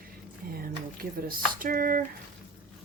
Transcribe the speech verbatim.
And we'll give it a stir.